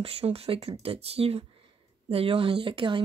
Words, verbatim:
fonction facultative. D'ailleurs, il y a carrément